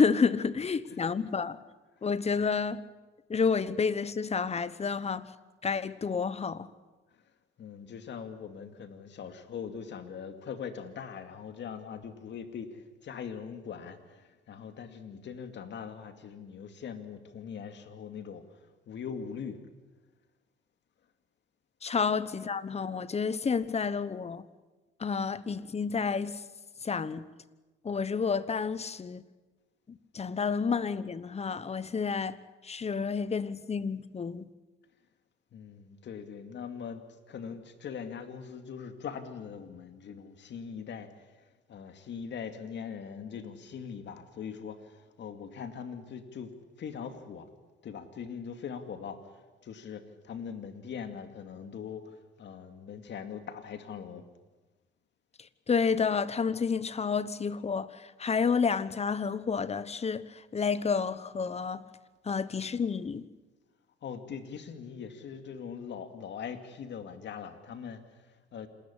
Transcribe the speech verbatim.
想法。我觉得如果一辈子是小孩子的话，该多好。嗯，就像我们可能小时候都想着快快长大，然后这样的话就不会被家里人管，然后但是你真正长大的话，其实你又羡慕童年时候那种无忧无虑。超级赞同。我觉得现在的我，呃，已经在想，我如果当时长大的慢一点的话，我现在是不是会更幸福？嗯，对对，那么可能这两家公司就是抓住了我们这种新一代，呃，新一代成年人这种心理吧。所以说，呃，我看他们最就非常火，对吧？最近都非常火爆，就是他们的门店呢，可能都呃门前都大排长龙。对的，他们最近超级火，还有两家很火的是 LEGO 和呃迪士尼。哦，对，迪士尼也是这种老老 I P 的玩家了，他们呃